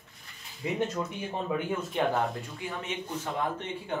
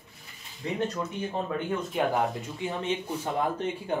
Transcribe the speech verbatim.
भिन्न छोटी है कौन बड़ी है उसके आधार पे, चूंकि हम एक सवाल तो एक ही कर